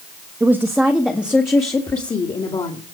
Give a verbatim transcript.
It was decided that the searchers should proceed in a body.